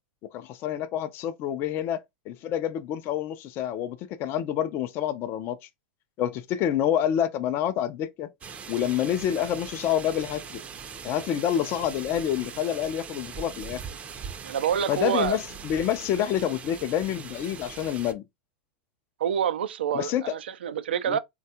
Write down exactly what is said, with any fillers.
وكان خسران هناك واحد صفر، وجه هنا الفرقه جاب الجون في اول نص ساعه، وابو تريكه كان عنده برده مستبعد بره الماتش. لو تفتكر ان هو قال لا طب انا هقعد على الدكه، ولما نزل اخر نص ساعه وجاب الهاتريك. الهاتريك ده اللي صعد الاهلي واللي خلى الاهلي ياخد البطوله في الاخر. انا بقول لك فده هو بيمثل بيمثل رحله ابو تريكه، جاي من بعيد عشان المجد. هو بص هو بس انت انا شايف ان ابو تريكه ده